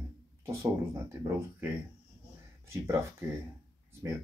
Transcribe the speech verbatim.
To jsou různé ty brousky, přípravky, smírky.